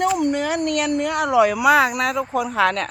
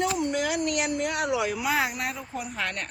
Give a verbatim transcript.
นุ่มเนื้อเนียนเนื้ออร่อยมากนะทุกคนค่ะเนี่ย